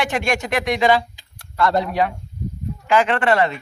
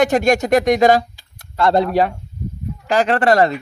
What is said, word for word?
छतिया छतिया तेरी तरह काबल भैया क्या करत रहा